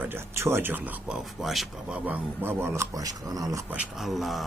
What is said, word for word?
Çok acıklık, başka, babalık başka, analık başka. Allah